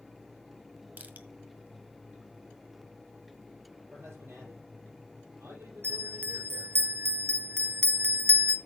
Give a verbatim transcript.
Her husband, Andy. All you need is over to your haircut.